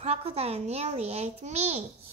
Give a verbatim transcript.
Crocodile nearly ate me.